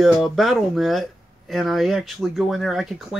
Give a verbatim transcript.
uh, Battle dot net and I actually go in there, I can claim